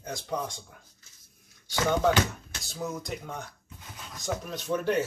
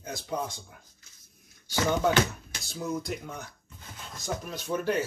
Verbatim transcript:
as possible. So now I'm about to smooth take my supplements for today.